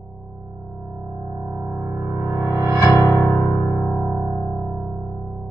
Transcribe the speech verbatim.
(no speech)